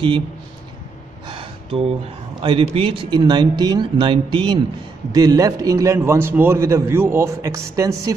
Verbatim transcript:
की। तो I repeat, in nineteen nineteen they left England once more with a view of extensive